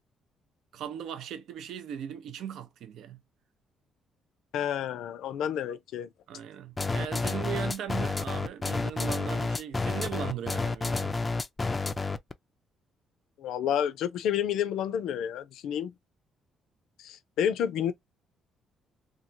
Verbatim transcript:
Kanlı vahşetli bir şey izlediydim. İçim kalktıydı ya. He, ondan demek ki. Aynen. Yani senin bu yöntem ne abi? Seni ne bulandırıyor yani? Vallahi çok bir şey benim midemi bulandırmıyor ya. Düşüneyim. Benim çok gün